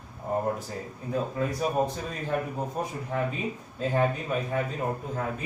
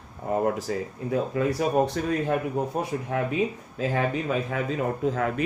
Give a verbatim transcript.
uh, what to say, in the place of auxiliary you have to go for should have been, may have been, might have been, ought to have been.